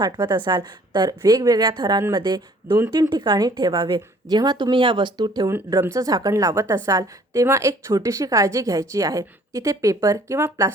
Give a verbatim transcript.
साठवत असाल तर वेगवेगळ्या थरांमध्ये दोन तीन ठिकाणी ठेवावे। जेव्हा तुम्ही या वस्तू ठेवून ड्रमचं झाकण लावत असाल तेव्हा एक छोटीशी काळजी घ्यायची आहे, तिथे पेपर किंवा प्लास्टिक